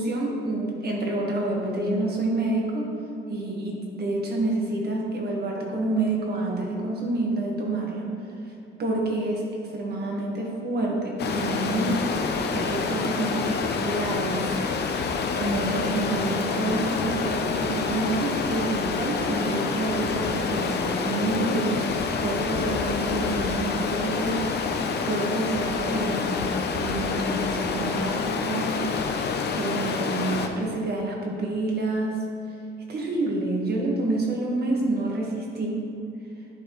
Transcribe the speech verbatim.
Mm, Entre otras, obviamente yo no soy médico y, y de hecho necesitas evaluarte con un médico antes de consumirla, de tomarla, porque es extremadamente fuerte y tiene efectos secundarios graves, como por ejemplo neurosis, muchas clínicas, incluso médicos especializados en ello, autoridades de medicina pediátrica, pueden desarrollar síndromes hepáticas, eh, que se caen las pupilas. Es terrible. Yo le tomé solo un mes, no resistí.